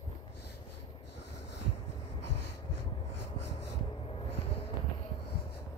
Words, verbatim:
(no speech)